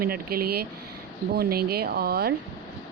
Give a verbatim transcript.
minute के लिए भूनेंगे और